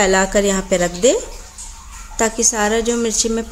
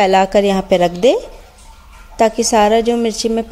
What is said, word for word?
फैलाकर यहाँ पे रख दे ताकि सारा जो मिर्ची में